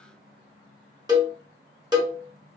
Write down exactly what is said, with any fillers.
(no speech)